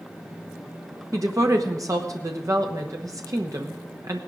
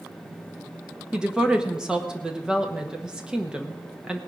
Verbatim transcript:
He devoted himself to the development of his kingdom and